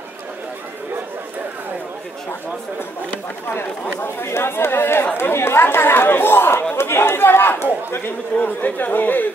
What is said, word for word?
Guarda là! Oh! Guarda là!